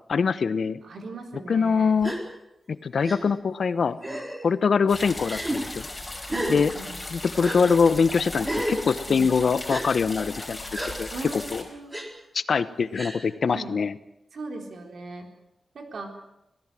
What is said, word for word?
ありますよね。ありますね。僕の、えっと、大学の後輩がポルトガル語専攻だったんですよ。で、ずっとポルトガル語を勉強してたんですけど、結構スペイン語が分かるようになるみたいなこと言ってて、結構こう、近いっていうふうなこと言ってましたね。そうですよね。なんか、